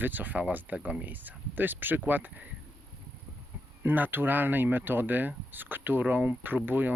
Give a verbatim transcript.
wycofała z tego miejsca. To jest przykład naturalnej metody, z którą próbują